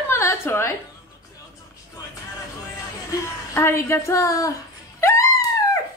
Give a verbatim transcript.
Well, that's alright. Arigato!